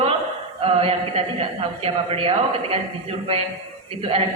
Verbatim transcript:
yang kita tidak tahu siapa beliau ketika disurvei itu